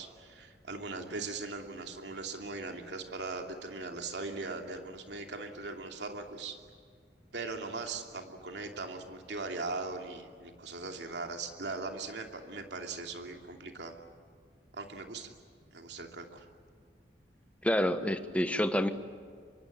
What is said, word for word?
algunas veces en algunas fórmulas termodinámicas para determinar la estabilidad de algunos medicamentos y algunos fármacos, pero no más, tampoco necesitamos multivariado ni, ni cosas así raras. La verdad a mí se me, me parece eso bien complicado, aunque me gusta, me gusta el cálculo. Claro, este, yo también